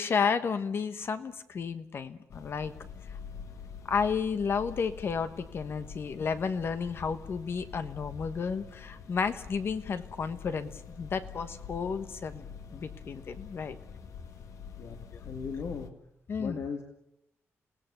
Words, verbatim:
shared only some screen time. Like, I love their chaotic energy. Eleven learning how to be a normal girl. Max giving her confidence. That was wholesome between them, right? Yeah. And you know what Mm. else?